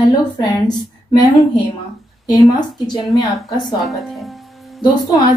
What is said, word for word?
Hello friends, मैं हूं Hema. हेमास kitchen में आपका स्वागत है। दोस्तों आज